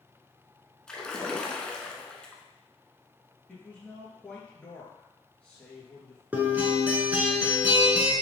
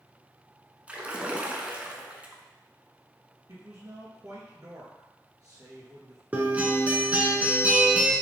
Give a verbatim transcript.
It was now quite dark, save when the